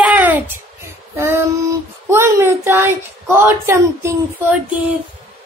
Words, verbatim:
Dad, um, one minute, I got something for this.